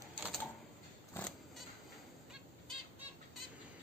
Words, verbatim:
(no speech)